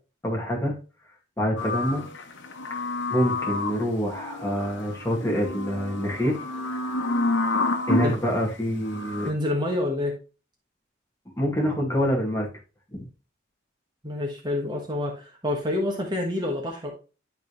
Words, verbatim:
أول حاجة بعد التجمع ممكن نروح آه، شاطئ النخيل. هناك بقى في ننزل المية ولا ايه؟ ممكن ناخد جولة بالمركب. ماشي حلو. اصلا هو هو الفيوم اصلا فيها نيل ولا بحر؟